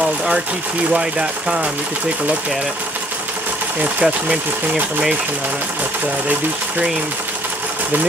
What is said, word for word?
called R T T Y dot com. You can take a look at it. And it's got some interesting information on it. But uh, they do stream the